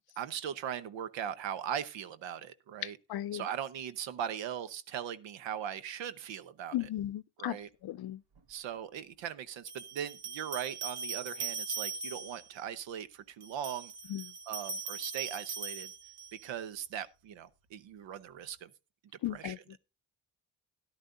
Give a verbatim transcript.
I'm still trying to work out how I feel about it, right? So Right. I don't need somebody else telling me how I should feel about it, Mhm. right? Absolutely. So it, it kind of makes sense. But then you're right. On the other hand, it's like you don't want to isolate for too long, Mhm. um, or stay isolated because that, you know, it, you run the risk of depression. Right.